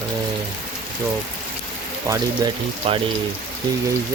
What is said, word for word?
અને જો પાડી બેઠી, પાડી સુઈ ગઈ છે.